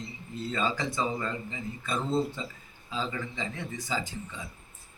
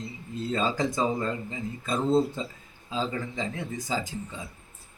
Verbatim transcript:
ఈ ఆకలి చావులు ఆగడం కానీ కరువు ఆగడం కానీ అది సాధ్యం కాదు.